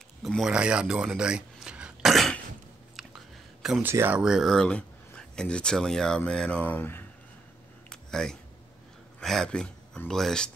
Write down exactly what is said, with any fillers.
Good morning. How y'all doing today? Coming to y'all real early and just telling y'all, man, um, hey, I'm happy. I'm blessed.